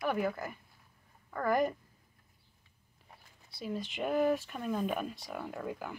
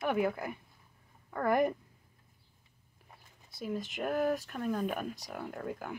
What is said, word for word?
That'll be okay. Alright. Seam is just coming undone, so there we go.